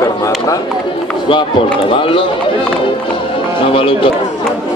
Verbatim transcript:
Fermata, sguappo il cavallo, una valuta.